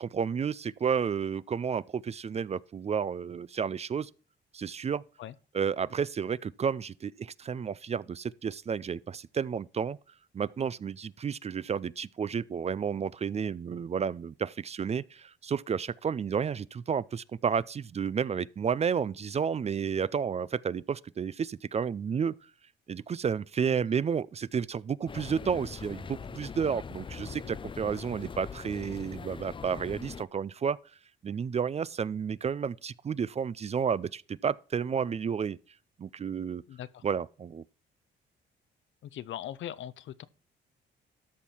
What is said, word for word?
comprends mieux c'est quoi, heu, comment un professionnel va pouvoir, heu, faire les choses, c'est sûr. Ouais. Heu, après, c'est vrai que comme j'étais extrêmement fier de cette pièce-là et que j'avais passé tellement de temps, maintenant je me dis plus que je vais faire des petits projets pour vraiment m'entraîner, me voilà, me perfectionner. Sauf qu'à chaque fois, mine de rien, j'ai tout le temps un peu ce comparatif de même avec moi-même en me disant: «Mais attends, en fait, à l'époque, ce que tu avais fait, c'était quand même mieux» et du coup, ça me fait mais bon, c'était sur beaucoup plus de temps aussi, avec beaucoup plus d'heures. Donc je sais que la comparaison, elle est pas très bah bah, pas réaliste encore une fois, mais mine de rien, ça me met quand même un petit coup des fois en me disant: «Ah bah, tu t'es pas tellement amélioré». Donc heu, D'accord. voilà, en gros. OK, bah, en vrai, entre-temps